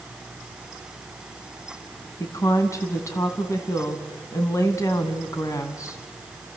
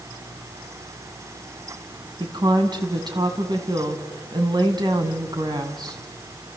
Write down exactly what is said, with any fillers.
He climbed to the top of a hill and lay down in the grass.